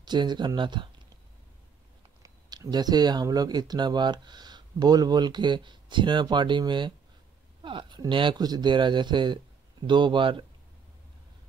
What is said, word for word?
Change करना था। जैसे हम लोग इतना बार बोल बोल के सिनेमा पार्टी में नया कुछ दे रहा, जैसे दो बार